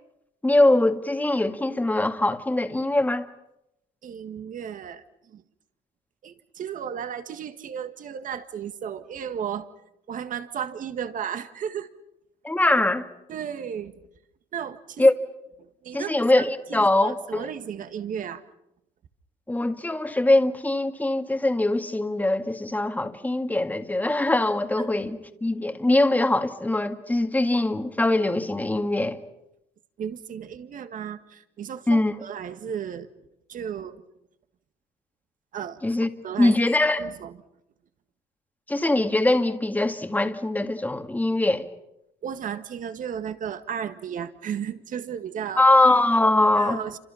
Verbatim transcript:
你有最近有听什么好听的音乐吗？音乐，嗯，诶其实我来来去去听的就那几首，因为我我还蛮专一的吧。真的啊？对，那其有，实你呢？其实有没有一你是听什么什么首类型的音乐啊？我就随便听一听，就是流行的，就是稍微好听一点的，觉得我都会听一点。你有没有好什么，就是最近稍微流行的音乐？流行的音乐吗？你说风嗯，格还是就呃就是风格还是你觉得，那种？就是你觉得你比较喜欢听的这种音乐？我喜欢听的就有那个 R and B 啊，就是比较比哦，较